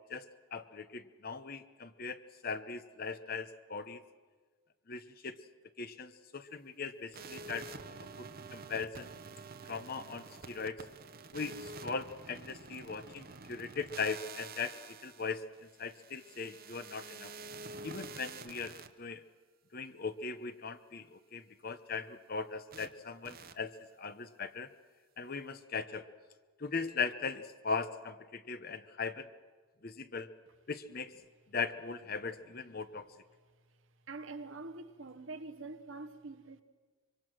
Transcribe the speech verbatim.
just upgraded. Now we compare salaries, lifestyles, bodies, relationships, vacations. Social media is basically that put comparison trauma on steroids. We scroll endlessly watching curated lives, and that little voice inside still says you are not enough. Even when we are doing, doing okay, we don't feel okay because childhood taught us that someone else is always better and we must catch up. Today's lifestyle is fast, competitive, and hyper visible, which makes that old habits even more toxic. And along with comparison comes people